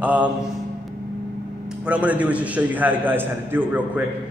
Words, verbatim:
Um, what I'm gonna do is just show you how, guys, how to do it real quick.